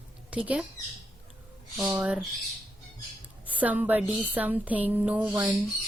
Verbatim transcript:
ठीक है। और somebody, something, no one,